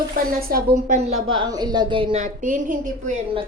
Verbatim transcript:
Pan na sabong panlaba ang ilagay natin. Hindi po yan